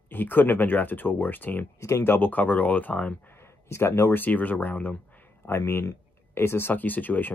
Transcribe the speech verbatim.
he couldn't have been drafted to a worse team. He's getting double covered all the time. He's got no receivers around him. I mean, it's a sucky situation